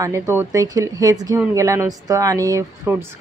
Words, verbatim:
आणि तो देखील हेच घेऊन गेला नुसतं आणि फ्रुट्स